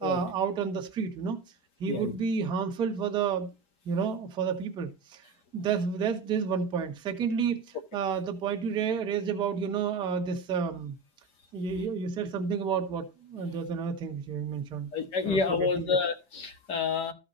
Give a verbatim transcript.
uh, Right. out on the street. You know, he Yeah. would be harmful for the, you know, for the people. That's that's this one point. Secondly, Okay. uh, the point you ra- raised about, you know, uh, this um, you, you you said something about what, uh, there was another thing which you mentioned. Uh, uh, yeah, I was Forgetting it. the uh,